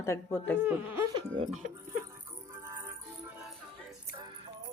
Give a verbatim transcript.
Tagpo, tagpo. Yun.